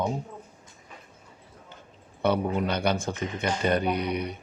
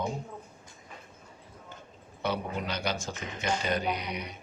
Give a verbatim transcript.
menggunakan sertifikat dari